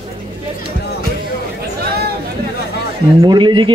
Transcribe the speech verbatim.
मुरली जी की